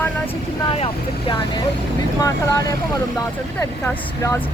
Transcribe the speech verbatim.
Hala çekimler yaptık yani. Büyük markalarla yapamadım daha tabii de birkaç birazcık